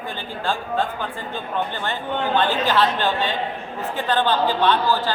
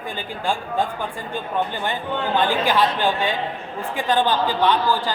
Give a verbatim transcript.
लेकिन दस परसेंट जो प्रॉब्लम है वो मालिक के हाथ में होते हैं, उसकी तरफ आपकी बात पहुँचा